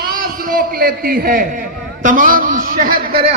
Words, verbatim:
सांस रोक लेती है। तमाम शहर